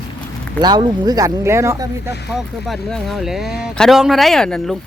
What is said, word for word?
ลาวลุ่มคือกันแล้วเนาะตามที่ตามข้อคือบ้านเมืองเฮาแหละขาดองเท่าไรอ่ะนั่นลุง